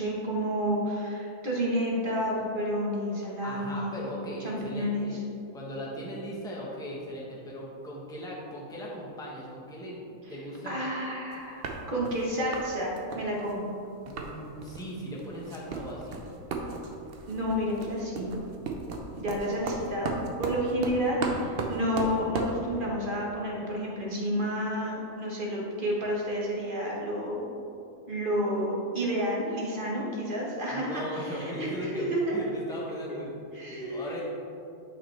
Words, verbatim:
Como tocineta, pepperoni, Ajá, pero ok, salami, excelente. champiñones. Cuando la tienes lista, ok, excelente, pero ¿con qué la, con qué la acompañas? ¿Con qué le, te gusta? Ah, ¿con qué salsa me la como? Sí, si le ponen salsa o así. No, mira que así. Ya la salsita, por lo general, no, no acostumbramos a ponerle, por ejemplo, encima, no sé, lo que para ustedes sería lo, lo ideal, lisano, quizás. No, no, yo eso es lo que estaba pensando. Ahora